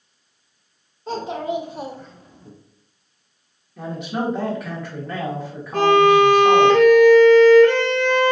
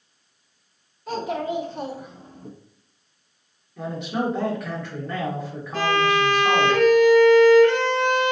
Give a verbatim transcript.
And it's no bad country now for calmness and solace.